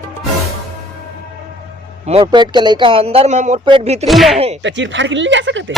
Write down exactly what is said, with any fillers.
मोर पेट के लइका अंदर में, मोर पेट भीतरी में है, तो चीर फाड़ के ले जा सकते।